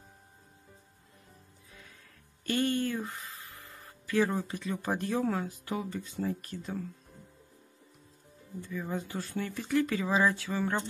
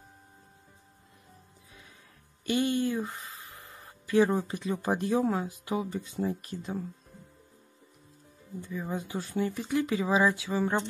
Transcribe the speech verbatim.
И в первую петлю подъема столбик с накидом. Две воздушные петли, переворачиваем работу.